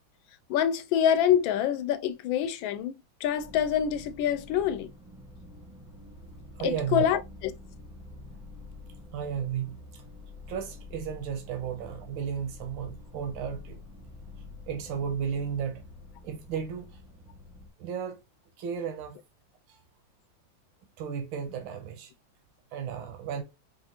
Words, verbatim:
Once fear enters the equation, trust doesn't disappear slowly, I it agree. collapses. I agree. Trust isn't just about uh, believing someone won't hurt you. It's about believing that if they do, they are care enough to repair the damage. And uh, when